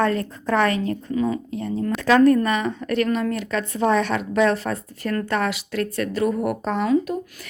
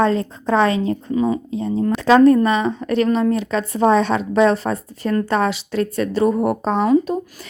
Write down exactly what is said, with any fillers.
Алик, крайник, ну, я не... Тканина рівномірка Zweihard Belfast Vintage тридцять другого каунту.